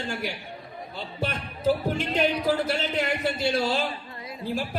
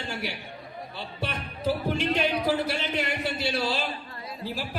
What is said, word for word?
ನಮ್ಗೆ ಅಪ್ಪ ತಪ್ಪು ನಿಂದ ಇಟ್ಕೊಂಡು ಗಲಾಟೆ ಆಯ್ತಂತ ಹೇಳು ನಿಮ್ಮಪ್ಪ